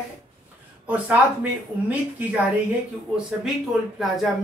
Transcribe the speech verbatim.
और साथ में उम्मीद की जा रही है कि वो सभी टोल प्लाजा